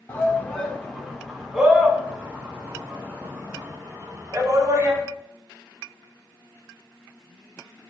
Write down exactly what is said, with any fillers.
(no speech)